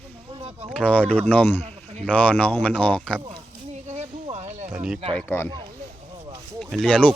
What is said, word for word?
รอดูดนมรอน้องมันออกครับตอนนี้ปล่อยก่อนเลียลูก